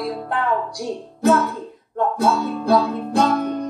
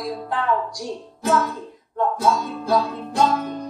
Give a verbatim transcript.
E um tal de bloque, bloque, bloque, bloque, bloque.